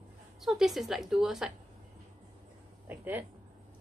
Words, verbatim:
So this is like dual side, like that.